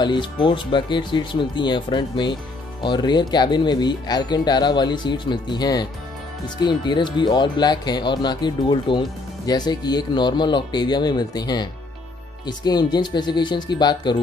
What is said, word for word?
वाली sports bucket seats मिलती हैं फ्रंट में, और रेयर कैबिन में भी एल्केंटारा वाली सीट्स मिलती हैं। इसके इंटीरियर्स भी ऑल ब्लैक हैं और ना कि डुअल टोन जैसे कि एक नॉर्मल ऑक्टेविया में मिलते हैं। इसके इंजन स्पेसिफिकेशंस की बात करूँ